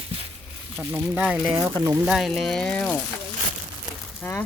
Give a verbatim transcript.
ขนมได้แล้วขนมได้แล้วฮะ